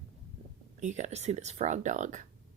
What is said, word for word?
You gotta see this frog dog.